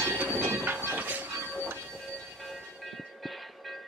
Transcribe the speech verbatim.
(no speech)